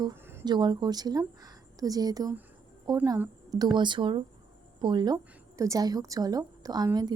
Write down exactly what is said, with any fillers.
জোগাড় করছিলাম। তো যেহেতু ও না দু বছর পড়লো, তো যাই হোক চলো, তো আমিও